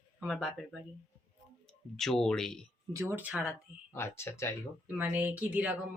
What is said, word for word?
আমার বাপের বাড়ি। জোরে জোর ছাড়াতে। আচ্ছা, যাই হোক, মানে কি দিরাগম